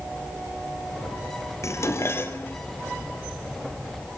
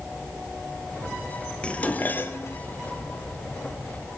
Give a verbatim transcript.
(no speech)